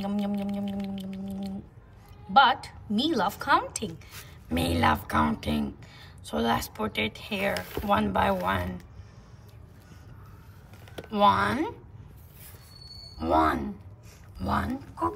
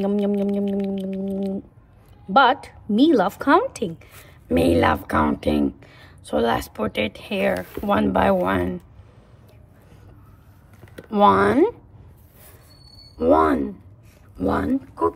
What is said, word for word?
Yum, yum, yum, yum, yum, yum. But me love counting. Me love counting. So let's put it here one by one. One. One. One cookie.